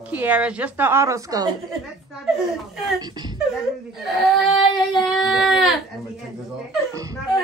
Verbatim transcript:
Kiara's just the otoscope. Let's start with the that will be the last one. At the end, okay? Not